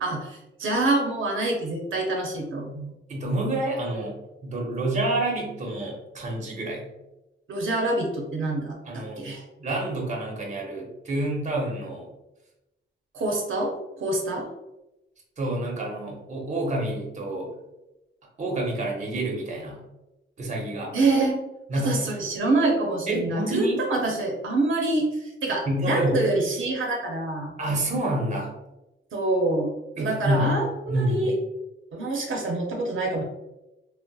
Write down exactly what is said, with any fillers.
あ、じゃあ、もうアナ雪絶対楽しいと。え、どのぐらいあの、どロジャーラビットの感じぐらい。ロジャーラビットってなんだっあの、たっけ？ランドかなんかにあるトゥーンタウンの、コーストコースター。と、なんかあの、お、狼と、狼から逃げるみたいな、ウサギが。えー、なんか、私それ知らないかもしれえ、ない。トゥーンタ本当に。ウン私あんまり、てか、え、ランドよりシー派だから、あ、そうなんだ。そう、え、だからあんまうん。り、もしかしたら乗ったことないかも。